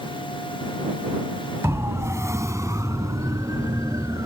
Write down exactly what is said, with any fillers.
(no speech)